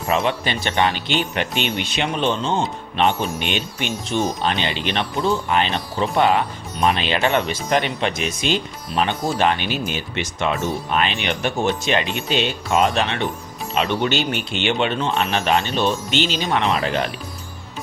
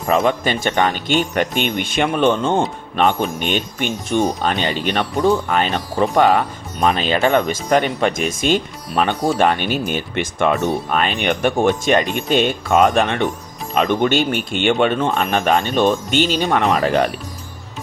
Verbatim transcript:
ప్రవర్తించటానికి ప్రతి విషయంలోనూ నాకు నేర్పించు అని అడిగినప్పుడు ఆయన కృప మన ఎడల విస్తరింపజేసి మనకు దానిని నేర్పిస్తాడు. ఆయన యొద్దకు వచ్చి అడిగితే కాదనడు. అడుగుడి మీకు ఇయ్యబడును అన్న దానిలో దీనిని మనం అడగాలి.